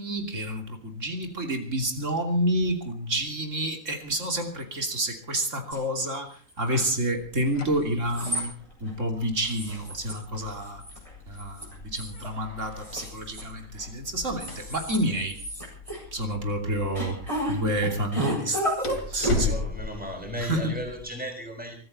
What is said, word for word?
che erano procugini, poi dei bisnonni, cugini, e mi sono sempre chiesto se questa cosa avesse tenuto i rami un po' vicini o sia una cosa uh, diciamo tramandata psicologicamente silenziosamente, ma i miei sono proprio due famiglie distanti. Sì, sì. Meno male, meglio a livello genetico, meglio